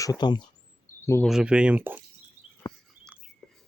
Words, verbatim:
що там було вже виїмку.